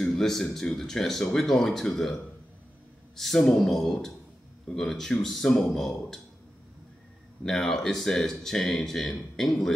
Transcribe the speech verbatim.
to listen to the trance. So we're going to the symbol mode. We're going to choose symbol mode. Now it says change in English.